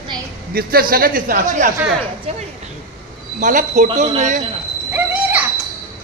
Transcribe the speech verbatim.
दिसतंय सगळं दिसतं. मला फोटो नाही